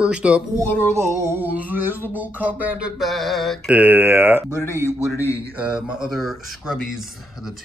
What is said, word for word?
First up, what are those? Is the Boot Camp Bandit back? Yeah. Woody, Woody, uh, my other scrubbies, the